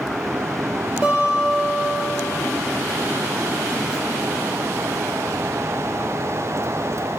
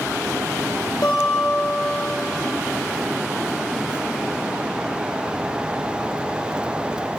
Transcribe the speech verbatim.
(no speech)